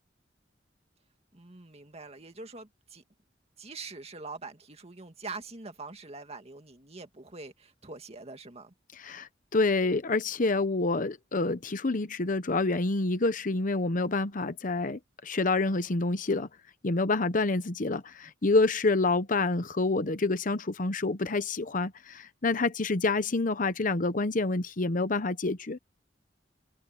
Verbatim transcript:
嗯，明白了。也就是说，即即使是老板提出用加薪的方式来挽留你，你也不会妥协的，是吗？对，而且我，呃，提出离职的主要原因，一个是因为我没有办法再学到任何新东西了，也没有办法锻炼自己了。一个是老板和我的这个相处方式我不太喜欢，那他即使加薪的话，这两个关键问题也没有办法解决。